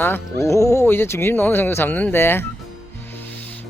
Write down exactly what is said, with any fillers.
오, 이제 중심도 어느 정도 잡는데